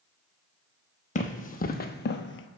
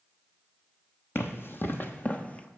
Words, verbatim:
(no speech)